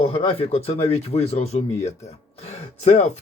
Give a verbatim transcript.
Графіку, це навіть ви зрозумієте. Це